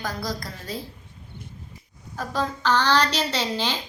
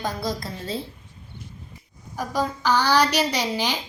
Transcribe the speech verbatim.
പങ്കുവെക്കുന്നത്. അപ്പം ആദ്യം തന്നെ